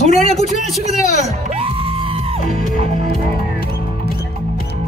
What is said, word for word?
우리 안에 붙여라 친구들.